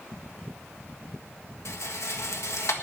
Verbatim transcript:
(no speech)